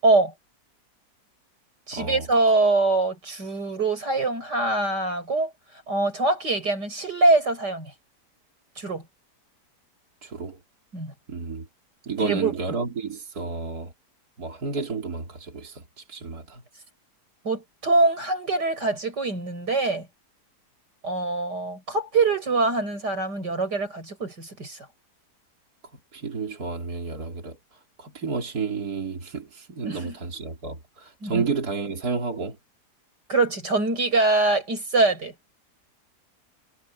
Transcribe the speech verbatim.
어. 어. 집에서 주로 사용하고 어 정확히 얘기하면 실내에서 사용해 주로. 주로? 음. 음. 이거는 대부분. 여러 개 있어? 뭐 한 개 정도만 가지고 있어? 집집마다? 보통 한 개를 가지고 있는데 어 커피를 좋아하는 사람은 여러 개를 가지고 있을 수도 있어. 커피를 좋아하면 여러 개를 커피 머신은 너무 단순할 것 같고 전기를 당연히 사용하고 그렇지. 전기가 있어야 돼.